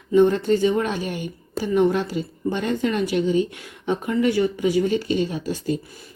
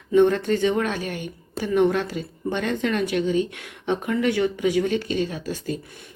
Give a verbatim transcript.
नवरात्री जवळ आले आहे, तर नवरात्रीत बऱ्याच जणांच्या घरी अखंड ज्योत प्रज्वलित केली जात असते